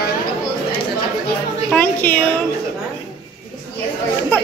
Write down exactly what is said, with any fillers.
Thank you.